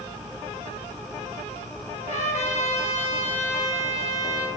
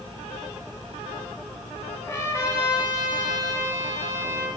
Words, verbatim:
(no speech)